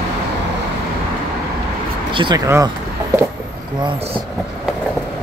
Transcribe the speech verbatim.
She's like, oh, gross.